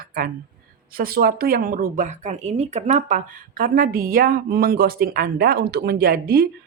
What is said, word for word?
Kan, sesuatu yang merubahkan ini kenapa? Karena dia meng-ghosting Anda untuk menjadi